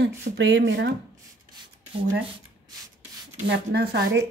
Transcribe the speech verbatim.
Spray मेरा पूरा है। मैं अपना सारे